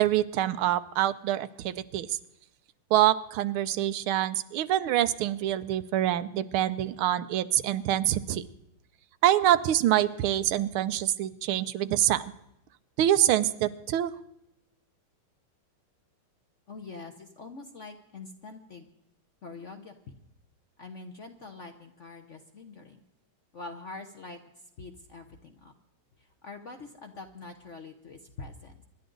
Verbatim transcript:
the rhythm of outdoor activities. Walk, conversations, even resting feel different depending on its intensity. I notice my pace unconsciously change with the sun. Do you sense that too? Oh, yes, it's almost like instinctive choreography. I mean, gentle light encourages lingering, while harsh light speeds everything up. Our bodies adapt naturally to its presence.